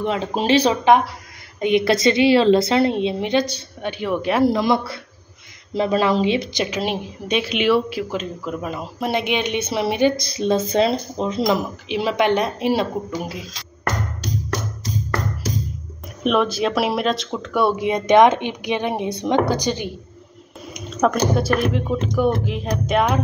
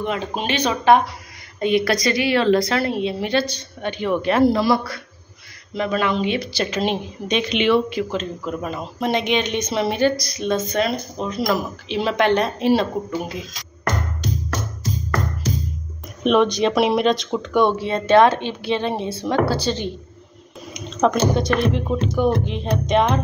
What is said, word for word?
कुंडी सोटा, ये कचरी और लहसुन, ये मिर्च और ये हो गया नमक। मैं बनाऊंगी चटनी, देख लियो क्यों कर क्यों कर बनाओ। मैंने घेर ली इसमें मिर्च, लहसुन और नमक। ये मैं पहले इन्हें कुटूंगी। लो जी, अपनी मिर्च कुट हो गई है तैयार। अब घेरेंगे इसमें कचरी। अपनी कचरी भी कुट हो गई है तैयार।